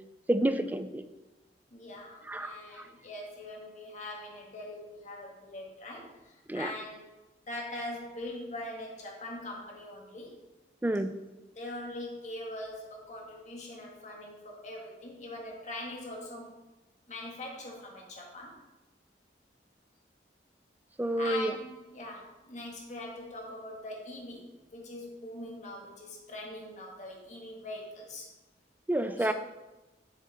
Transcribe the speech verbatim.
significantly. Yeah, and yes, even we have in a Delhi, we have a bullet train, Yeah. and that is built by a Japan company only. Hmm. They only gave us a contribution and funding for everything. Even a train is also manufactured from a Japan. So yeah. And yeah, next we have to talk about the E V, which is booming now, which is trending now, the E V vehicles. Yes. So